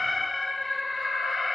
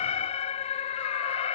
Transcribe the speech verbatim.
(no speech)